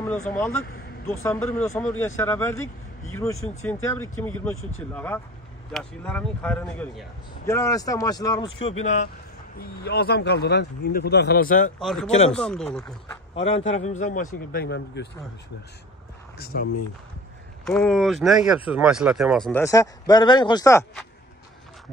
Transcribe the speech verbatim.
million so'm oldik, to'qson bir million so'm urgan shara berdik. yigirma uchinchi sentyabr ikki ming yigirma uchinchi yil. Ag'a, yaxshi yillarimning xayrini ko'ring. Gelaverasizlar, mashinalarimiz ko'p, bina ozam qoldi. Endi xudo xolasa kelamiz. Aran tarafimizdan mashina bengman göstereyim şunu yaxshi. Qistaming. Xo'sh, ne gap so'z mashinalar temasida. Esa, bari bering xo'shta.